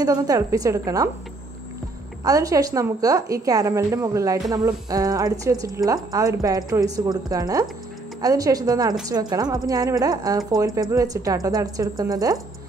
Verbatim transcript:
ഇതൊന്ന് തിളപ്പിച്ചെടുക്കണം. അതിനുശേഷം നമുക്ക് ഈ കാരമലിൻ്റെ മുകളിലായിട്ട് നമ്മൾ അടിച്ചു വെച്ചിട്ടുള്ള ആ ഒരു ബാറ്റർ ഒഴിച്ച് കൊടുക്കുകയാണ്. അതിനുശേഷം ഇതൊന്ന് അടച്ചു വെക്കണം. അപ്പോൾ ഞാനിവിടെ ഫോയിൽ പേപ്പർ വെച്ചിട്ടാട്ടോ അത് അടച്ചെടുക്കുന്നത്.